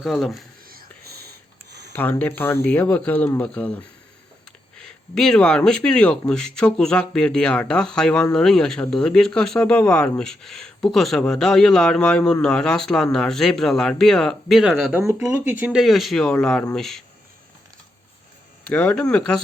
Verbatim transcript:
Bakalım. Pande pandeye bakalım bakalım. Bir varmış bir yokmuş. Çok uzak bir diyarda hayvanların yaşadığı bir kasaba varmış. Bu kasabada ayılar, maymunlar, aslanlar, zebralar bir, bir arada mutluluk içinde yaşıyorlarmış. Gördün mü? Kasaba